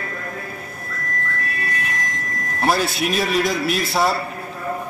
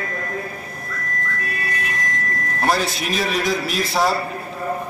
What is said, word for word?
हमारे senior leader Mir साहब